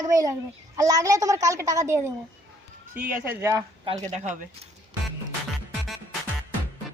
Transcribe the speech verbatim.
লাগবেই লাগবে, আর লাগলে তোমার কালকে টাকা দিয়ে দেবো। ঠিক আছে, যা, কালকে দেখা হবে।